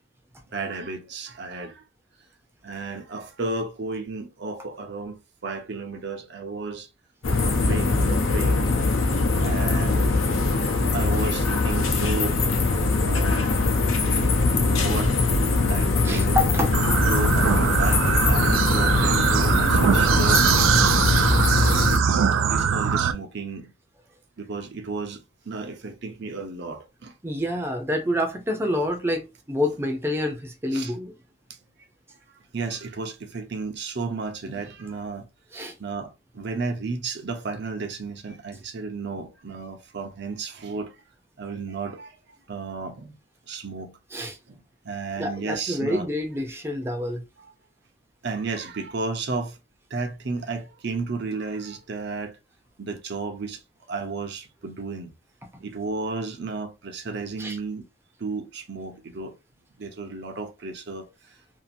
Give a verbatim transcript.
bad habits I had. And after going off around five kilometers, I was pumping, pumping, and I was thinking, oh, what I'm doing. So around five kilometers of going, I switched the this all this smoking because it was now affecting me a lot. Yeah, that would affect us a lot, like both mentally and physically. Both. Yes, it was affecting so much that uh, uh, when I reached the final destination, I decided no, no from henceforth, I will not uh, smoke. And That, that's a yes, very no, great decision, Dawal. and yes, because of that thing, I came to realize that the job which I was doing, it was uh, pressurizing me to smoke. It was there was a lot of pressure